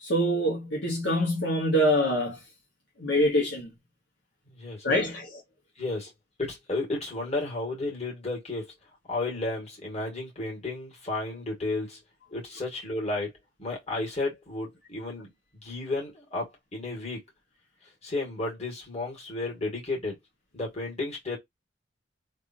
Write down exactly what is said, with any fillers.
So it is comes from the meditation, Yes, right? yes. It's uh, it's wonder how they lit the caves. Oil lamps, imagine painting fine details. It's such low light. My eyesight would even given up in a week. Same, but these monks were dedicated. The painting still